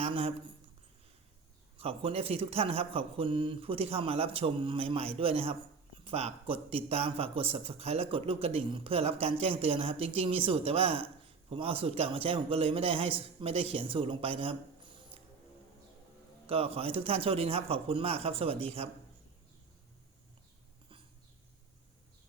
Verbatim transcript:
น้ำนะครับขอบคุณ เอฟ ซี ทุกท่านนะครับขอบคุณผู้ที่เข้ามารับชมใหม่ๆด้วยนะครับฝากกดติดตามฝากกด ซับสไครบ์ และกดรูปกระดิ่งเพื่อรับการแจ้งเตือนนะครับจริงๆมีสูตรแต่ว่าผมเอาสูตรเก่ามาใช้ผมก็เลยไม่ได้ให้ไม่ได้เขียนสูตรลงไปนะครับก็ขอให้ทุกท่านโชคดีนะครับขอบคุณมากครับสวัสดีครับ